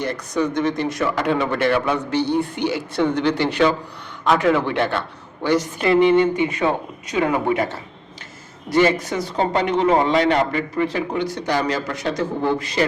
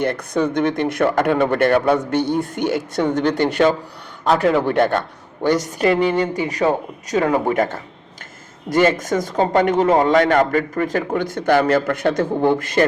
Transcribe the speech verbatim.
Exchange দিবে তিনশো আটানব্বই টাকা প্লাস বিইসি এক্সচেঞ্জ দিবে তিনশো আটানব্বই টাকা, ওয়েস্টার্ন ইউনিয়ন তিনশো চুরানব্বই টাকা। যে এক্সচেঞ্জ কোম্পানিগুলো অনলাইনে আপডেট প্রচার করেছে তা আমি আপনার সাথে হুবহু শেয়ার